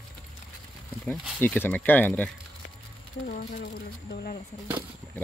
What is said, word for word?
Y que se me cae, Andrés. Pero vas a doblar la salida.